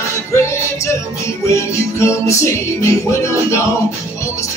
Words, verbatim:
I pray, tell me when you come to see me when I'm gone.